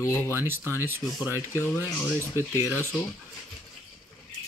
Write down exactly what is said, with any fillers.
वो अफगानिस्तान इसके ऊपर ऐड किया हुआ है और इस पर तेरह सौ